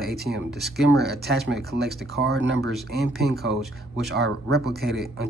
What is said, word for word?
A T M. The skimmer attachment collects the card numbers and PIN codes, which are replicated until